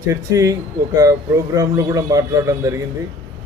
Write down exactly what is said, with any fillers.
Church ఒక ప్రోగ్రాంలో కూడా మాట్లాడడం జరిగింది.